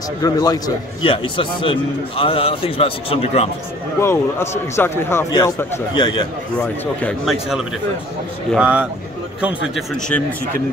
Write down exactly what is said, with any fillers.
It's going to be lighter? Yeah, it's less than, I think it's about six hundred grams. Whoa, that's exactly half the yes. Alpex then? Yeah, yeah. Right, okay. It makes a hell of a difference. Yeah. Uh, comes with different shims. You can